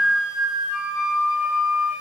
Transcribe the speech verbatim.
(no speech)